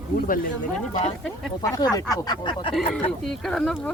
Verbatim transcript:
గూడు బల్లేదు కానీ బాగా ఓ పక్కకు పెట్టుకో ఇక్కడ